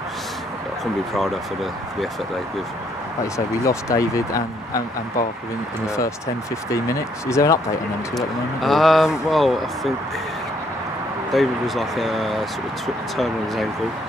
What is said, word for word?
I couldn't be prouder for the, for the effort they give. Like you say, we lost David and, and, and Barker in, in yeah. the first ten fifteen minutes. Is there an update on them two at the moment? Um, well, I think David was like a sort of turn on his ankle.